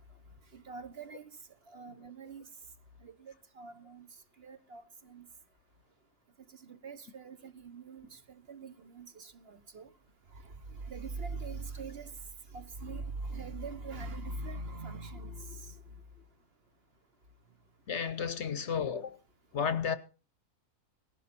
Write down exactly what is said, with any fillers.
It organizes uh, memories, regulates hormones, clears toxins, such as repair cells and immune strengthen the immune system also. The different age stages of sleep help them to have different functions. Yeah, interesting. So, what that